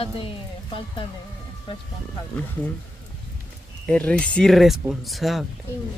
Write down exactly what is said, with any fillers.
De falta de responsabilidad. Uh-huh. Es irresponsable. Sí.